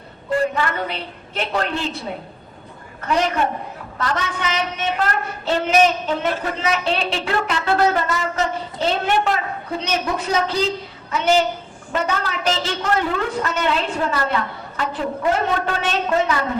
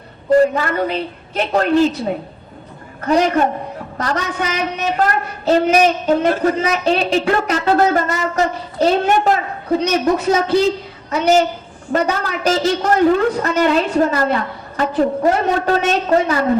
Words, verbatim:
કોઈ નાનું નહીં કે કોઈ નીચ નહીં. ખરેખર બાબા સાહેબને પણ એમને એમને ખુદના એ એટલું કેપેબલ બનાવ્યું કે એમને પણ ખુદની બુક્સ લખી અને બધા માટે ઇક્વલ રૂલ્સ અને રાઇટ્સ બનાવ્યા. સાચું, કોઈ મોટું નહીં કોઈ નાનું નહીં.